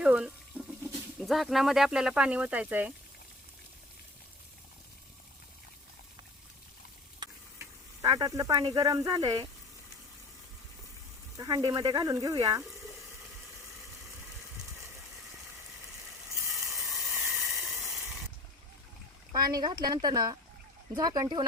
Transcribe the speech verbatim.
ठेवून झाकणामध्ये आपल्याला पाणी ओतायचं आहे. ताटातलं पाणी गरम झालंय तर हंडीमध्ये घालून घेऊया. पाणी घातल्यानंतर झाकण ठेवून